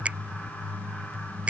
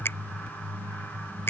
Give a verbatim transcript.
(no speech)